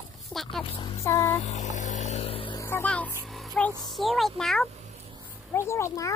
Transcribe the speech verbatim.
that helps. So, so guys, we're here right now. We're here right now.